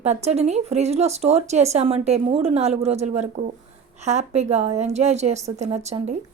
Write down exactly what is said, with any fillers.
పచ్చడిని ఫ్రిడ్జ్లో స్టోర్ చేసామంటే మూడు నాలుగు రోజుల వరకు హ్యాపీగా ఎంజాయ్ చేస్తూ తినచ్చండి.